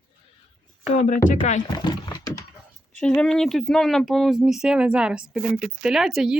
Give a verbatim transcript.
Добре, чекай. Щось ви мені тут знов на полу змісили. Зараз підемо підстелятися, їсти.